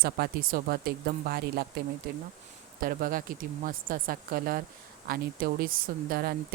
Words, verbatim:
चपातीसोबत एकदम भारी लागते मैत्रिणींनो। तर बघा किती मस्त असा कलर आणि तेवढीच सुंदर आणि